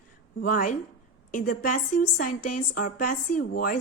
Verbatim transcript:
While in the passive sentence or passive voice,